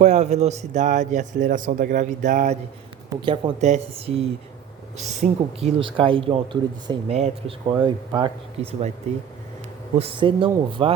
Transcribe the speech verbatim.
qual é a velocidade, a aceleração da gravidade, o que acontece se cinco quilos cair de uma altura de cem metros, qual é o impacto que isso vai ter. Você não vai